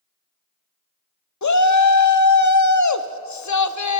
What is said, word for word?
Woo! Selfie!